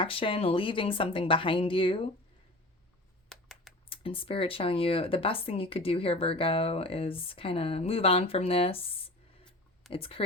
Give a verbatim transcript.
action, leaving something behind you. And Spirit showing you the best thing you could do here, Virgo, is kind of move on from this. It's